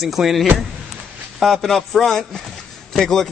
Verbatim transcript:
and cleaning here. Up and up front, take a look at